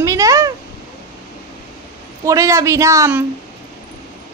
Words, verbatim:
আমি না পড়ে যাবি নাম।